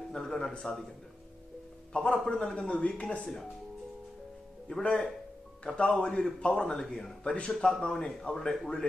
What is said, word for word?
നൽകാനായിട്ട് സാധിക്കുന്നത്. പവർ എപ്പോഴും നൽകുന്നത് വീക്ക്നെസ്സിലാണ്. ഇവിടെ കർത്താവ് വലിയൊരു പവർ നൽകുകയാണ്. പരിശുദ്ധാത്മാവിനെ അവരുടെ ഉള്ളിലെ